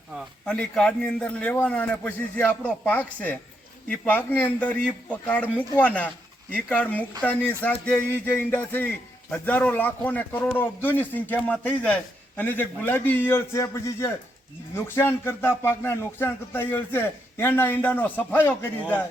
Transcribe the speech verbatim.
અને કાર્ડની અંદર લેવાના અને પછી જે આપણો પાક છે એ પાકની અંદર એ કાર્ડ મૂકવાના. એ કાર્ડ મૂકતાની સાથે એ જે ઈંડા છે એ હજારો લાખો ને કરોડો અબજોની સંખ્યામાં થઈ જાય. અને જે ગુલાબી ઈયળ છે પછી જે નુકસાન કરતા પાકના નુકસાન કરતા ઈયળ છે એના ઈંડાનો સફાયો કરી જાય.